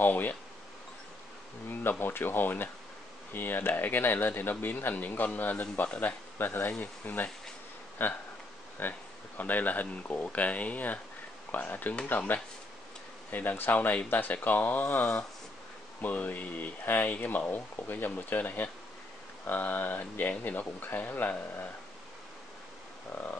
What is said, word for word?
hồi á, những đồng hồ triệu hồi nè, thì để cái này lên thì nó biến thành những con linh vật ở đây. Và sẽ thấy như này à, đây. Còn đây là hình của cái quả trứng rồng đây. Thì đằng sau này chúng ta sẽ có mười hai cái mẫu của cái dòng đồ chơi này ha. À, hình dáng thì nó cũng khá là uh,